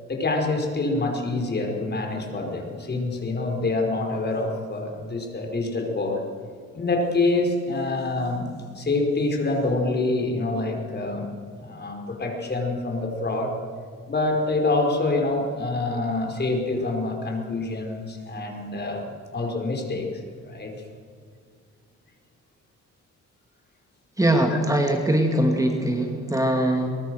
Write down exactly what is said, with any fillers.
the cash is still much easier to manage for them since you know they are not aware of uh, this uh, digital world. In that case, um safety shouldn't only you know like uh, uh, protection from the fraud, but it also you know uh, safety from uh, confusions and uh, also mistakes, right? Yeah, I agree completely. Um,